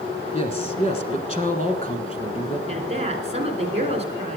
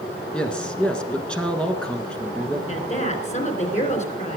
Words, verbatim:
Yes, yes, but child outcomes would do that. At that, some of the heroes cried.